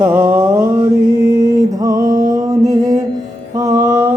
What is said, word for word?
তারি ধনে